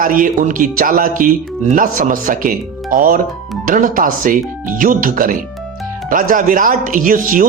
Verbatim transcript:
ये उनकी चालाकी न समझ सकें और दृढ़ता से युद्ध करें। राजा विराट इस युद्ध